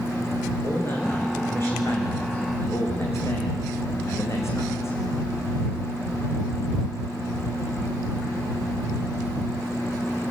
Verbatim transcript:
All now commission back, all next day and the next night.